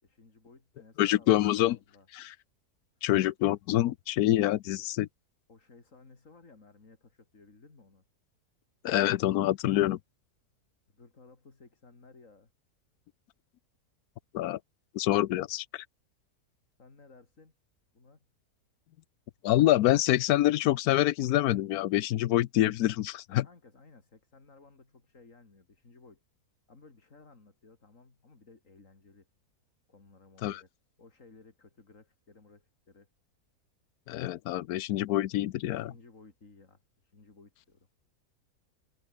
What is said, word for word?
Çocukluğumuzun çocukluğumuzun şeyi ya dizisi. O şey sahnesi var ya, mermiye taş atıyor, bildin mi onu? Evet, onu hatırlıyorum. Öbür tarafta seksenler ya. Daha zor birazcık. Sen ne dersin buna? Valla ben seksenleri çok severek izlemedim ya. Beşinci boyut diyebilirim. Kanka aynen, seksenler bana da çok şey gelmiyor. Beşinci boyut. Ama böyle bir şeyler anlatıyor tamam, ama bir de eğlenceli konulara Tabii. muhabbet. O şeyleri, kötü grafikleri grafikleri. Evet abi, beşinci boyut iyidir ya. Beşinci boyut iyi ya. Beşinci boyut diyorum.